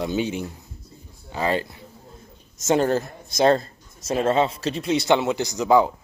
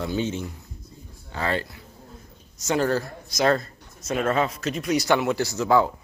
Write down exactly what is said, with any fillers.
a meeting. All right. Senator, sir, Senator Huff, could you please tell them what this is about?